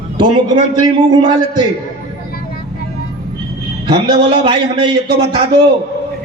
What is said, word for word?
तो मुख्यमंत्री मुंह घुमा लेते। हमने बोला भाई हमें ये तो बता दो